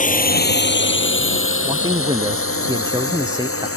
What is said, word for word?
Walking windows give children a safe path.